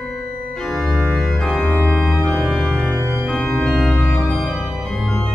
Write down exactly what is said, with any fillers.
(no speech)